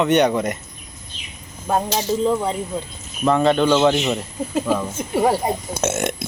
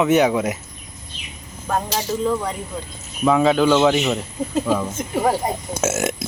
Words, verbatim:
বিয়া করে বাঙ্গা দুলো বাড়ি করে বাঙ্গা দুলো বাড়ি করে বাবা